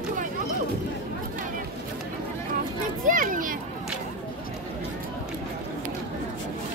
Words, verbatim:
Specjalnie.